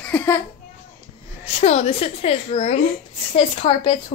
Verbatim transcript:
So this is his room. His carpets